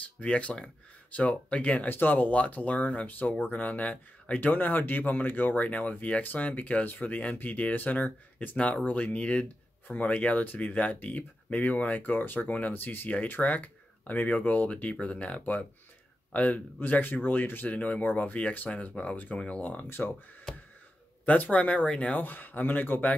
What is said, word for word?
V X LAN. So again, I still have a lot to learn. I'm still working on that. I don't know how deep I'm going to go right now with V X LAN because for the N P data center, it's not really needed from what I gather to be that deep. Maybe when I go start going down the C C I E track, uh, maybe I'll go a little bit deeper than that. But I was actually really interested in knowing more about V X LAN as I was going along. So that's where I'm at right now. I'm going to go back